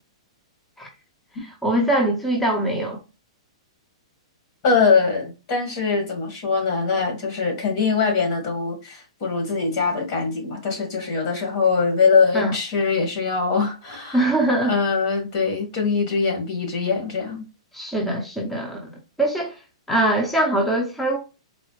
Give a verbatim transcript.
我不知道你注意到没有？呃，但是怎么说呢？那就是肯定外边的都不如自己家的干净嘛。但是就是有的时候为了嗯，吃也是要，呃，对，睁一只眼闭一只眼这样。是的，是的。但是呃，像好多餐